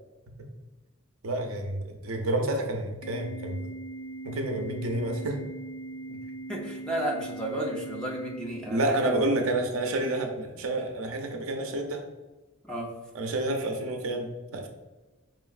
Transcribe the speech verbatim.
لا يعني الجرام ساعتها كان كام؟ كان ممكن يبقى مية جنيه مثلا. لا لا مش الدرجه دي، مش لدرجه مية جنيه، انا لا انا فاكر. بقول لك، انا انا شاري ذهب، شا... انا حكيت لك قبل كده إن انا اشتريت ده. اه. انا شاري ذهب في ألفين وكام؟